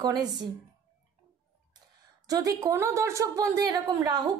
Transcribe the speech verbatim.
গণেশজি। যদি কোনো দর্শক বন্ধু এরকম রাহু